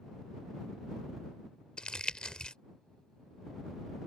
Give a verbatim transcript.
(no speech)